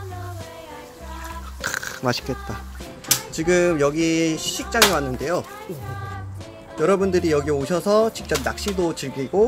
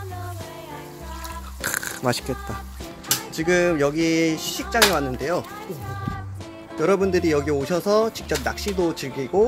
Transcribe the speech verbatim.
맛있겠다. 지금 여기 시식장에 왔는데요. 여러분들이 여기 오셔서 직접 낚시도 즐기고